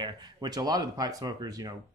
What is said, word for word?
which a lot of the pipe smokers, you know,